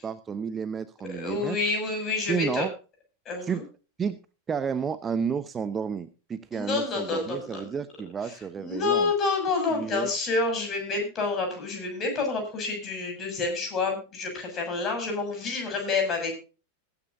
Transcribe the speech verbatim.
partes au millimètre au Euh, millimètre. oui, oui, oui, je vais te... Sinon, euh, tu piques carrément un ours endormi. Piquer un Non, ours non, non, endormi, non, ça veut non. dire qu'il va se réveiller Non, en non, non, non, bien criant. sûr, je vais même pas me rappro- je vais même pas me rapprocher du deuxième choix. Je préfère largement vivre même avec